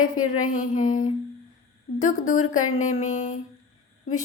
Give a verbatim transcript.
फिर रहे हैं दुख दूर करने में।